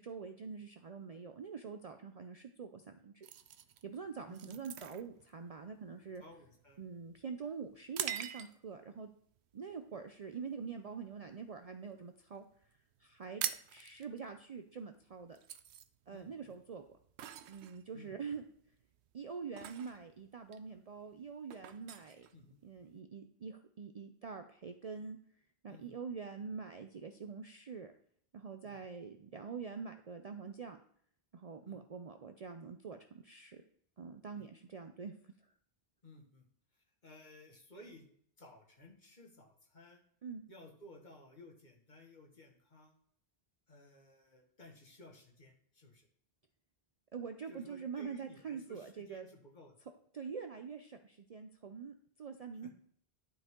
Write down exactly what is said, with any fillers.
周围真的是啥都没有。那个时候早晨好像是做过三明治，也不算早晨，可能算早午餐吧。他可能是嗯偏中午十一点上课，然后那会儿是因为那个面包和牛奶那会儿还没有这么糙，还吃不下去这么糙的。呃，那个时候做过，嗯，就是一欧元买一大包面包，一欧元买嗯一一一一一袋培根，然后一欧元买几个西红柿。然后在两欧元买个蛋黄酱，然后抹过抹过，这样能做成吃。嗯，当年是这样对付的。嗯嗯，呃，所以早晨吃早餐，嗯，要做到又简单又健康，呃，但是需要时间，是不是？呃，我这不就是慢慢在探索这个，从就越来越省时间，从做三明